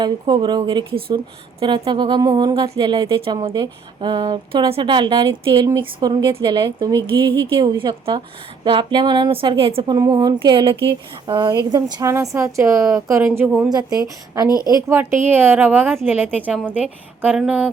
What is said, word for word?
खोबरं वगैरे खिसून. तर आता बघा मोहन घातलेला आहे, त्याच्यामध्ये थोडासा डालडा आणि तेल मिक्स करून घेतलेला आहे. तुम्ही घीही घेऊ शकता, तर आपल्या मनानुसार घ्यायचं, पण मोहन केलं की एकदम छान असा करंजी होऊन जाते. आणि एक वाटी रवा घातलेला आहे त्याच्यामध्ये, कारण